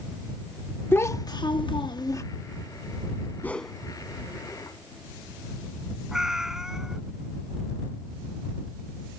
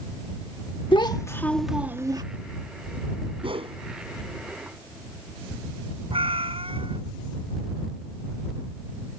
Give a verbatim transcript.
Mitteilung.